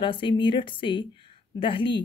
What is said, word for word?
से मीरठ से दिल्ली